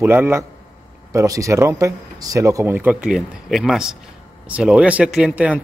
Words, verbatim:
manipularla, pero si se rompe, se lo comunico al cliente. Es más, se lo voy a decir al cliente